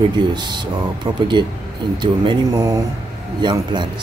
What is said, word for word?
produce or propagate into many more young plants.